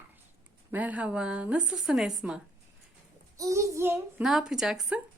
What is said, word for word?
Merhaba. Nasılsın Esma? İyiyim. Ne yapacaksın?